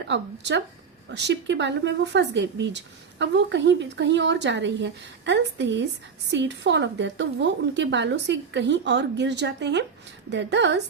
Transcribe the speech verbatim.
अब जब शिप के बालों में वो फंस गए बीज, अब वो कहीं कहीं और जा रही है, else this seed fall of their, तो वो उनके बालों से कहीं और गिर जाते हैं, देयर दस